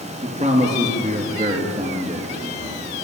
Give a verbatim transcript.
He promises to be a very fine day.